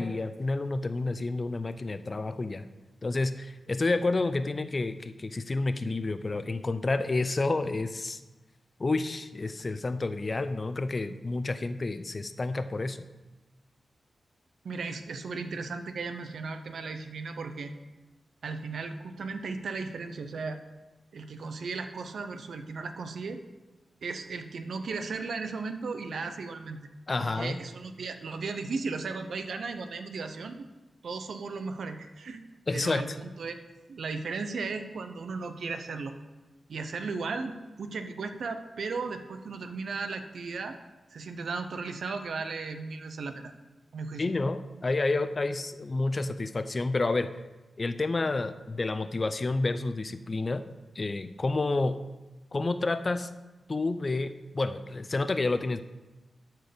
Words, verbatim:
y al final uno termina siendo una máquina de trabajo y ya. Entonces, estoy de acuerdo con que tiene que, que- que existir un equilibrio, pero encontrar eso es, uy, es el santo grial, ¿no? Creo que mucha gente se estanca por eso. Mira, es es súper interesante que hayas mencionado el tema de la disciplina porque al final justamente ahí está la diferencia. O sea, el que consigue las cosas versus el que no las consigue es el que no quiere hacerla en ese momento y la hace igualmente. Eh, Ajá, son los días, los días difíciles, o sea, cuando hay ganas y cuando hay motivación, todos somos los mejores. Pero el exacto. punto es, la diferencia es cuando uno no quiere hacerlo. Y hacerlo igual, pucha que cuesta, pero después que uno termina la actividad, se siente tan autorrealizado que vale mil veces la pena, a mi Sí, juicio. ¿no? Hay, hay, hay s- mucha satisfacción, pero a ver, el tema de la motivación versus disciplina, eh, ¿cómo, cómo tratas tú de, bueno, se nota que ya lo tienes